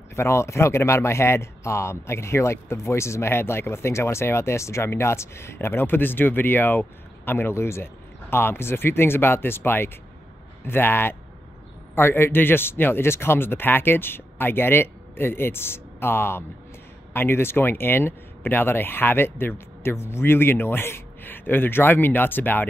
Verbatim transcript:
if I don't if I don't get them out of my head, um, I can hear like the voices in my head, like about things I want to say about this to drive me nuts. And if I don't put this into a video, I'm gonna lose it. Um, because there's a few things about this bike that are they just you know it just comes with the package. I get it. it it's um, I knew this going in, but now that I have it, they're they're really annoying. they're, they're driving me nuts about it.